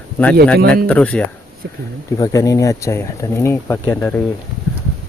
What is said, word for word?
naik, iya, naik, naik terus ya segini. Di bagian ini aja ya, dan ini bagian dari